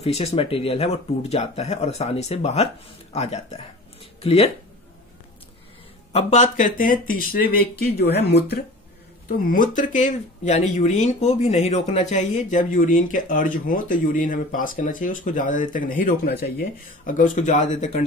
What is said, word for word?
Fishes material है वो टूट जाता है और आसानी से बाहर आ जाता है। क्लियर। अब बात करते हैं तीसरे वेग की, जो है मूत्र। तो मूत्र के यानी यूरिन को भी नहीं रोकना चाहिए। जब यूरिन के अर्ज हो तो यूरिन हमें पास करना चाहिए, उसको ज्यादा देर तक नहीं रोकना चाहिए। अगर उसको ज्यादा देर तक